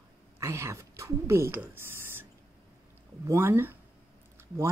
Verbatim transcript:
I have two bagels. One